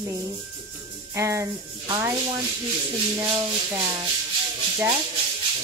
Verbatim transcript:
me, and I want you to know that death